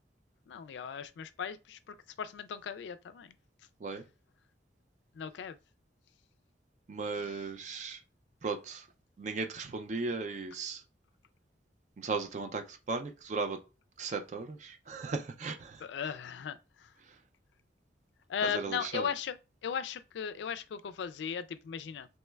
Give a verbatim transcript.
Não, ligavam aos meus pais porque supostamente não cabia também. Lá? Não cabe. Mas... Pronto. Ninguém te respondia e... Se... Começavas a ter um ataque de pânico que durava sete horas. uh, uh, não, eu acho, eu, acho que, eu acho que o que eu fazia, tipo, imagina,